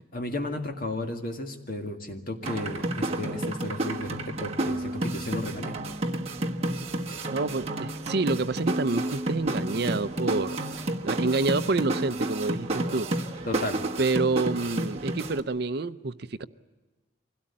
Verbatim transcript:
A mí ya me han atracado varias veces, pero siento que este, esta historia fue diferente porque siento que yo se lo regalé. No, pues eh, sí, lo que pasa es que también fuiste engañado por... Engañado por inocente, como dijiste tú. Total. Pero, mm, es que, pero también justifica